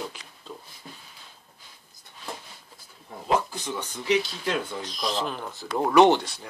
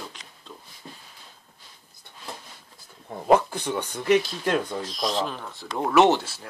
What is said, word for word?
きっと。ワックスがすげえ効いてるんですよ、床が。そうなんですよ。ロー、ローですね。